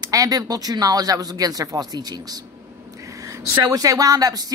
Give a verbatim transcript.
and biblical true knowledge that was against their false teachings. So, which they wound up